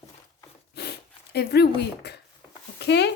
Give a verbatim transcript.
every week, okay?